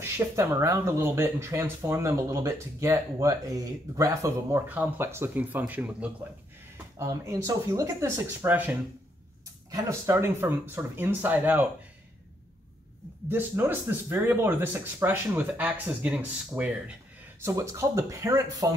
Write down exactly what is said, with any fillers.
shift them around a little bit and transform them a little bit to get what a graph of a more complex looking function would look like. Um, and so if you look at this expression, kind of starting from sort of inside out, this, notice this variable or this expression with x's getting squared. So what's called the parent function